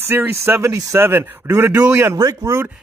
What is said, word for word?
Series seventy-seven. We're doing a dually on Rick Rude